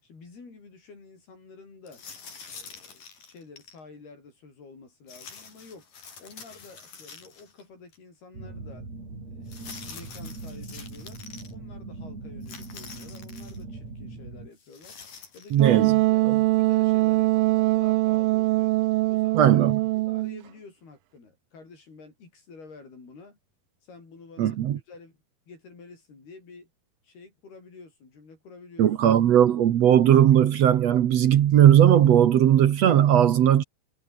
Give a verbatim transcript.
İşte bizim gibi düşünen insanların da şeyleri sahillerde sözü olması lazım ama yok. Onlar da atıyorum, o kafadaki insanlar da e, mekan sahibi oluyorlar. Onlar da halka yönelik oynuyorlar. Onlar da çirkin şeyler yapıyorlar. Ya da ne yazık. Aynen. Arayabiliyorsun hakkını. Kardeşim ben X lira verdim buna. Sen bunu bana güzel getirmelisin diye bir şey kurabiliyorsun. Cümle kurabiliyorsun. Yok abi yok. O Bodrum'da falan yani biz gitmiyoruz ama Bodrum'da falan ağzına